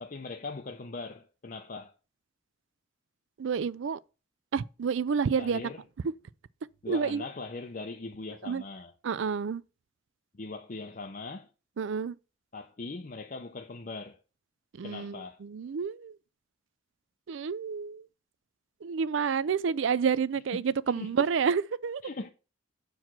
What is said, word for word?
Tapi mereka bukan kembar. Kenapa? Dua ibu, eh dua ibu lahir di anak. Lahir, dua Dua ibu. anak lahir dari ibu yang sama. Uh-uh. Di waktu yang sama. Uh-uh. Tapi mereka bukan kembar. Kenapa? Hmm. Hmm. Gimana saya diajarinnya kayak gitu, kembar ya?